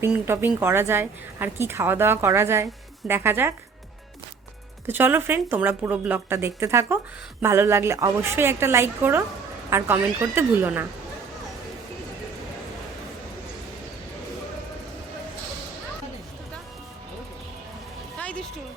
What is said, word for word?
Shopping topping করা যায় আর কি খাওয়া দাওয়া করা যায় দেখা যাক। তো চলো ফ্রেন্ড, তোমরা পুরো ব্লগটা দেখতে থাকো। ভালো লাগলে অবশ্যই একটা লাইক করো আর কমেন্ট করতে ভুলো না।